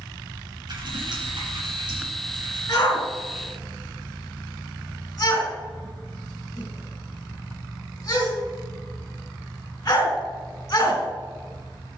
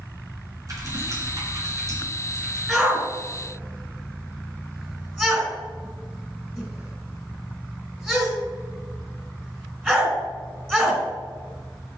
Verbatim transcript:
(no speech)